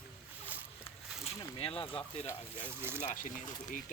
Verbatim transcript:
মেলা জাতের যেগুলো আসেনি এইটা